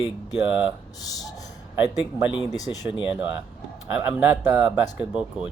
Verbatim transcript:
Uh, I think mali yung decision ni ano ah. I'm not a basketball coach.